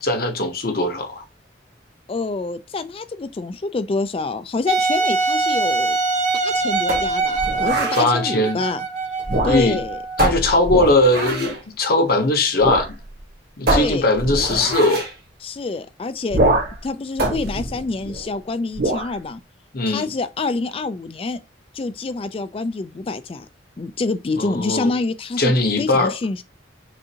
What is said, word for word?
占它总数多少啊？哦，占它这个总数的多少？好像全美它是有八千多家的，好像是八千五吧？对，那就超过了，超过百分之十二，接近百分之十四哦。是，而且它不是未来三年是要关闭一千二吗？嗯、它是二零二五年就计划就要关闭五百家，这个比重就相当于它是非常迅速。